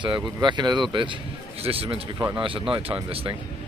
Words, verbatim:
So we'll be back in a little bit, because this is meant to be quite nice at night time, this thing.